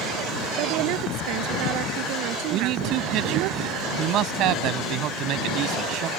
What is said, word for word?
There'll be enough expense without our taking on two. We need two pitchers. We must have them if we hope to make a decent show.